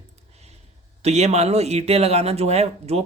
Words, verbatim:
तो ये मान लो ईंटें लगाना जो है, जो